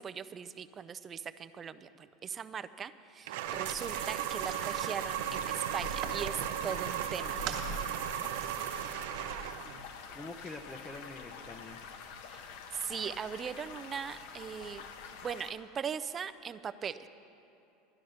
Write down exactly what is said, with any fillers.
pollo frisbee cuando estuviste acá en Colombia. Bueno, esa marca resulta que la plagiaron en España y es todo un tema. ¿Cómo que la plagiaron en España? Sí, abrieron una, eh, bueno, empresa en papel.